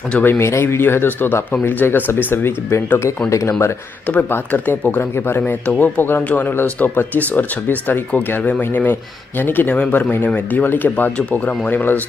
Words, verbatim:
जो भाई मेरा ही वीडियो है दोस्तों, तो आपको मिल जाएगा सभी सभी बेंटो के कॉन्टैक्ट नंबर। तो भाई बात करते हैं प्रोग्राम के बारे में। तो वो प्रोग्राम जो होने वाला दोस्तों पच्चीस और छब्बीस तारीख को ग्यारहवें महीने में यानी कि नवंबर महीने में दिवाली के बाद जो प्रोग्राम होने वाला दोस्तों